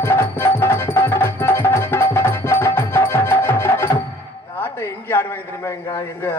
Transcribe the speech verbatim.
ஆட்டை எங்கே ஆடுவாங்க தெரியுமா? எங்க எங்க